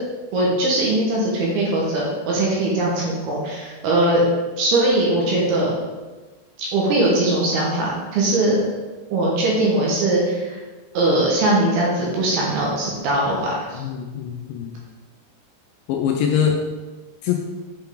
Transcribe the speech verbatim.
我就是因为这样子颓废，否则我才可以这样成功。呃，所以我觉得我会有几种想法，可是我确定我是呃像你这样子不想要知道了吧？嗯嗯嗯，我我觉得这